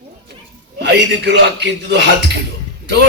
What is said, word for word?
ಐದು ಕಿಲೋ ಅಕ್ಕಿ ಇದ್ದಿದ್ದು ಹತ್ತು ಕಿಲೋ ತಗೊಂಡು